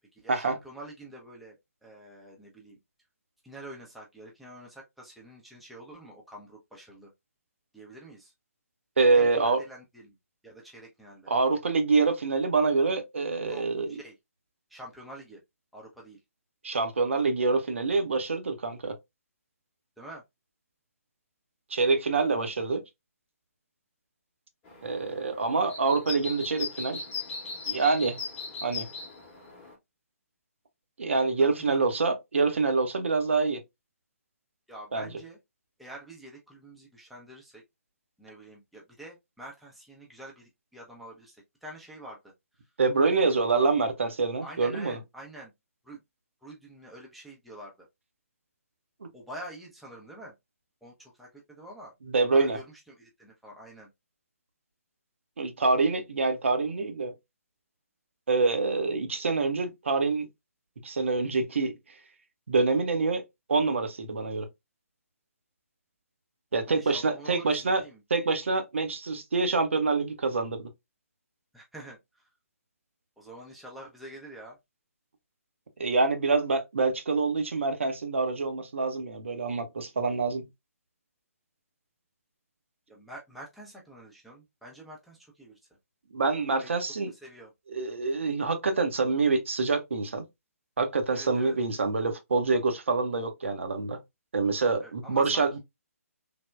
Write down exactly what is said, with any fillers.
Peki ya He he. Şampiyonlar Ligi'nde böyle, eee, ne bileyim, final oynasak, yarı final oynasak da senin için şey olur mu? Okan Buruk başarılı diyebilir miyiz? Yarı Eee, finalde Av elendik ya da çeyrek finalde. Avrupa Ligi yarı finali bana göre Yok, eee şey, Şampiyonlar Ligi, Avrupa değil. Şampiyonlar Ligi yarı finali başarıdır kanka. Değil mi? Çeyrek final de başarıdır. Eee, ama Avrupa Ligi'nde çeyrek final yani hani yani yarı final olsa yarı final olsa biraz daha iyi. Ya Bence. bence eğer biz yedek kulübümüzü güçlendirirsek, ne bileyim ya bir de Mertens yerine güzel bir, bir adam alabilirsek. Bir tane şey vardı. De Bruyne yazıyorlar lan Mertens yerine. Aynen Gördün mü öyle, onu? aynen. Ru- Ruydun mu öyle bir şey diyorlardı. O bayağı iyiydi sanırım değil mi? Onu çok takip etmedim ama De bayağı Bruyne. görmüştüm editlerini falan. Aynen. Tarihini yani tarihini değil de eee, iki sene önce tarihin iki sene önceki dönemin en iyi on numarasıydı bana göre. Yani tek başına on tek numarası başına değil mi? tek başına Manchester City'ye Şampiyonlar Ligi kazandırdı. O zaman inşallah bize gelir ya. E, yani biraz Bel- Belçikalı olduğu için Mertens'in de aracı olması lazım ya. Böyle anlatması falan lazım. Ya Mer- Mertens hakkında ne düşünüyorsun? Bence Mertens çok iyi birisi. Ben Beni çok da Mertens'in seviyor. e, hakikaten samimi ve sıcak bir insan. Hakikaten Evet samimi bir evet. insan. Böyle futbolcu egosu falan da yok yani adamda. E, mesela Evet. Ama Barış Al- sanki